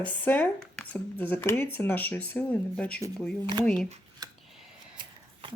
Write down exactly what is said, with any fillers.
Все це закриється нашою силою, невдачею бою. Ми